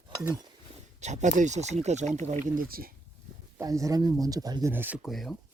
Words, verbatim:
지금 자빠져 있었으니까 저한테 발견됐지. 딴 사람이 먼저 발견했을 거예요.